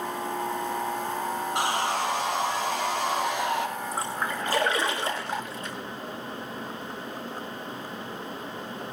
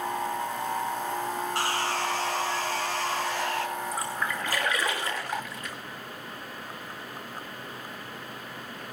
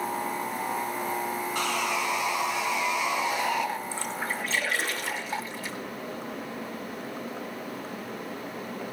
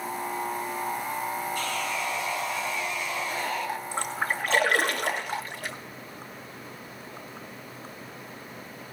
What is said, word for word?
(no speech)